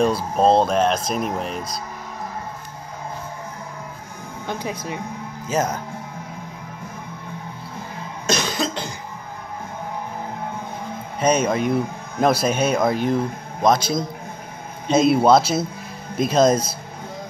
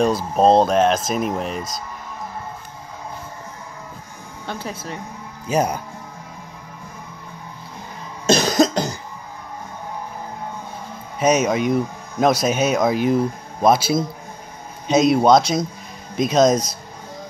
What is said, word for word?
Bill's bald ass anyways. I'm texting her. Yeah. Hey, are you... No, say, hey, are you watching? Hey, you watching? Because